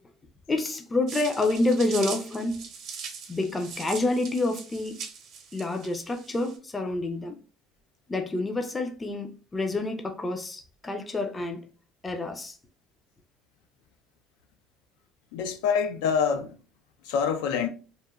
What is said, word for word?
It's portray how individual often become casualty of the larger structure surrounding them. That universal theme resonate across culture and eras. Despite the sorrowful end,